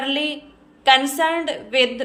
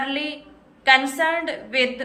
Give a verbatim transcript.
concerned with